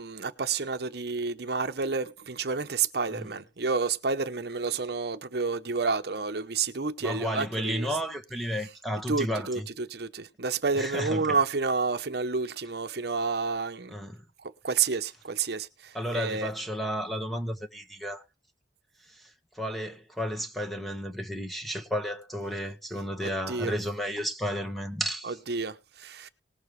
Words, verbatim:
appassionato di, di Marvel, principalmente Spider-Man. Io Spider-Man me lo sono proprio divorato, li ho visti tutti. Ma quali? Quelli nuovi o quelli vecchi? Ah, tutti, tutti quanti? Tutti, tutti, tutti. Da Spider-Man uno okay. fino, fino all'ultimo, fino a... Ah. Qualsiasi, qualsiasi. Allora e... ti faccio la, la domanda fatidica. Quale, quale Spider-Man preferisci? Cioè, quale attore secondo te ha Oddio. reso meglio Spider-Man? Oddio.